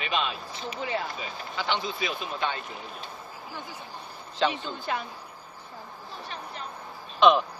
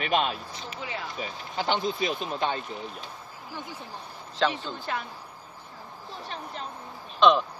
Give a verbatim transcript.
没办法数不了。对，它当初只有这么大一个而已。那是什么？像素。像。种橡胶。呃，